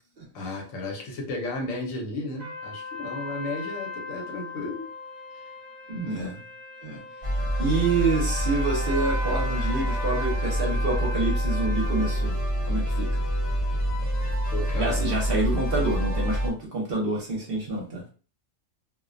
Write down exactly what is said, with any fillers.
Ah, cara, acho que se pegar a média ali, né, acho que não, a média é t é tranquilo. É, é. E se você acorda um dia e descobre percebe que o apocalipse zumbi começou, como é que fica? Pô, Já cara, já saí do computador, não tem mais compu computador sem frente não, tá?